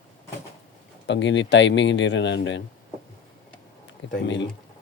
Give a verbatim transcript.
Pag hindi timing, hindi rin nandun. Timing.